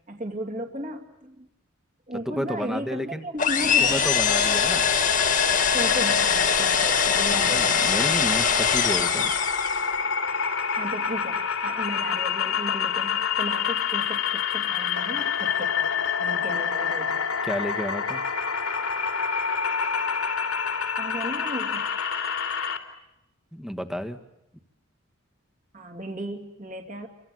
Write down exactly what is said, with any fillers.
ऐसे झूठ लोग को ना, तो उनको तुम्हें तो ना बना यही दे, लगता है लेकिन कि हमने ना तुम्हें तो बना दिया ना। कैसे बना दिया, क्या कैसे बना दिया। नहीं, मैं सच ही बोलता हूँ। हाँ तो ठीक है, हाँ, मैं जा रही हूँ, मैं लेके तुम आपको खुद से खुद से खाना है, खुद से खाओ, मुझे नहीं खाना होगा। क्या लेके आना था? आ गया ना लेके। बता रहे हो? हाँ भिंडी लेते हैं।